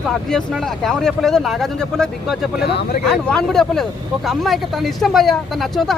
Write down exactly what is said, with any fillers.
హక్ చేస్తున్నాడు, కెమెరా చెప్పలేదు, నాగార్జున చెప్పలేదు, బిగ్ బాస్ చెప్పలేదు, అండ్ వాన్ కూడా చెప్పలేదు. ఒక అమ్మాయికి తన ఇష్టం భయ్యా, తన నచ్చినంత